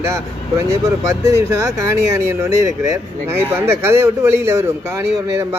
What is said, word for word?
குறைஞ்ச இப்போ ஒரு பத்து நிமிஷமா காணி காணி என்னோட இருக்கிறேன். நாங்கள் இப்போ அந்த கதையை விட்டு வெளியில் வருவோம். காணி ஒரு நேரம்